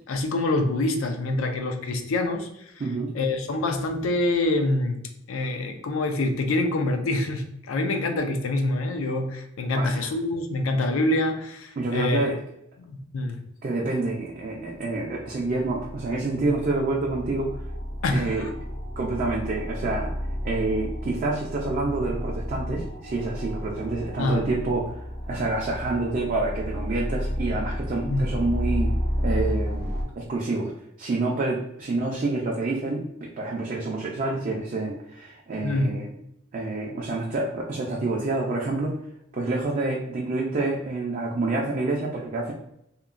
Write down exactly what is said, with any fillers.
así como los budistas, mientras que los cristianos Ujú. eh, son bastante, mm, eh, ¿cómo decir? Te quieren convertir. A mí me encanta el cristianismo, ¿eh? Yo, me encanta Pues Jesús, me encanta la Biblia. yo creo eh, que, mm, que depende. Eh, eh, ese Guillermo, o sea, en ese sentido no estoy de acuerdo contigo eh, completamente. O sea, eh, quizás si estás hablando de los protestantes, sí es así, los protestantes están todo el ah, tiempo o sea, agasajándote para que te conviertas y además que son, que son muy eh, exclusivos. Si no, per- si no sigues lo que dicen, por ejemplo, si eres homosexual, si eres eh, mm, eh, eh, o sea, no estás, o sea, estás divorciado, por ejemplo, pues lejos de, de incluirte en la comunidad, en la iglesia, pues lo que hacen